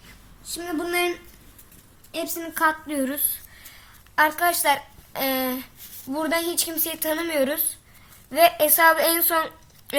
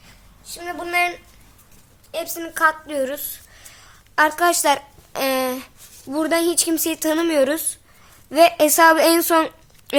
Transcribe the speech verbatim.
Şimdi bunların hepsini katlıyoruz. Arkadaşlar e, buradan hiç kimseyi tanımıyoruz. Ve hesabı en son